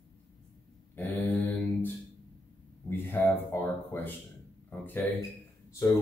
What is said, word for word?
And we have our question, okay? So